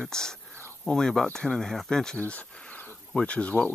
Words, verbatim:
It's only about ten and a half inches, which is what